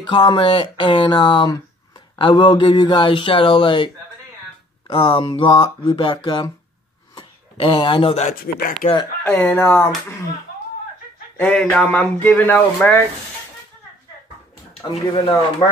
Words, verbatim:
comment, and um, I will give you guys shout out like um, Rebecca, and I know that's Rebecca, and um, and um, I'm giving out merch. I'm giving out merch.